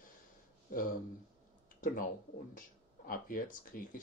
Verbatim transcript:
Ähm, genau, und ab jetzt kriege ich